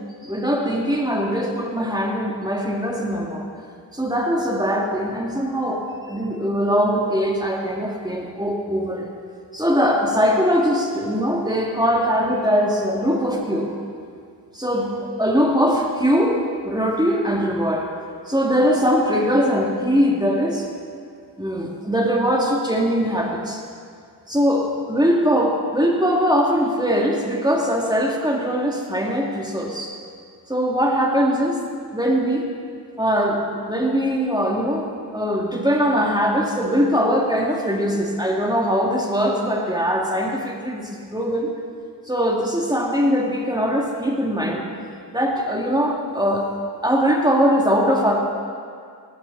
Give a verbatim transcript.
Without thinking, I would just put my hand and my fingers in my mouth. So that was a bad thing, and somehow, along with age, I kind of came o- over it. So the psychologists, you know, they call have it as a loop of cue. So a loop of cue, routine, and reward. So there are some triggers and key that is mm, that rewards to changing habits. So willpower, willpower often fails because our self-control is finite resource. So what happens is when we uh, when we uh, you know uh, depend on our habits, the willpower kind of reduces. I don't know how this works, but yeah, scientifically this is proven. So this is something that we can always keep in mind that uh, you know uh, our willpower is out of our